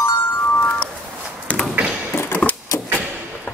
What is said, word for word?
(no speech)